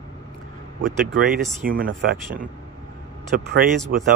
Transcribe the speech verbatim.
with the greatest human affection, to praise without